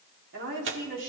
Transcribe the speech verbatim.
And I have seen a